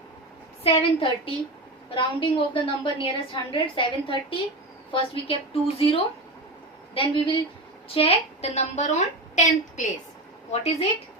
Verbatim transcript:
seven thirty. Rounding of the number nearest one hundred, seven thirty. First we kept two zero. Then we will check the number on tenth place. What is it?